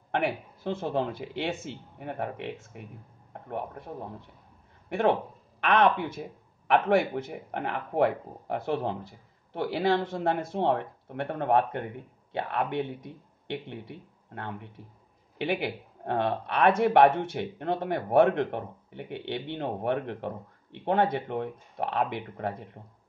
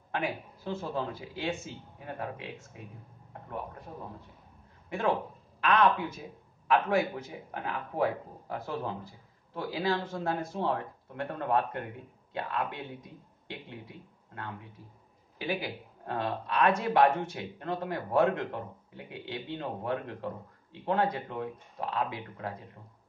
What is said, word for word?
અને શું શોધવાનું છે એસી એને ધારો કે x કહી દીધું આટલું આપણે શોધવાનું છે મિત્રો આ આપ્યું છે આટલું આપ્યું છે અને આખું આપ્યું શોધવાનું છે તો એના અનુસંધાને શું આવે તો મેં તમને વાત કરી હતી કે આ બે લીટી એક લીટી અને આમ લીટી એટલે કે આ જે બાજુ છે એનો તમે વર્ગ કરો એટલે કે એ બી નો વર્ગ કરો એ કોના જેટલો હોય તો આ બે ટુકડા જેટલો